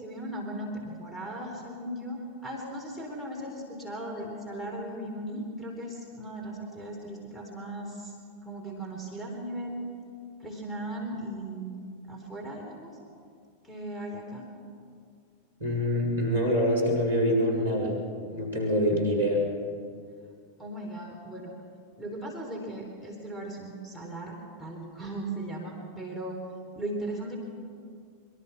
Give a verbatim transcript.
Se viene una buena temporada, según yo. Has- no sé si alguna vez has escuchado del Salar de Uyuni. Creo que es una de las actividades turísticas más como que conocidas a nivel regional y afuera, digamos, que hay acá. Mm, no, la verdad es que no había oído nada. No tengo ni ni idea. Oh my God. Bueno, lo que pasa es de que este lugar es un salar, tal como se llama, pero lo interesante